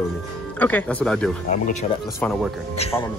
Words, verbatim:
Okay. That's what I do. I'm gonna go try that. Let's find a worker. Follow me.